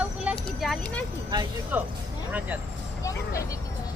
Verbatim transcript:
ওগুলা কি জালি নাকি? হ্যাঁ এগুলো হ্যাঁ জালি। কেমন করে বিক্রি করেন?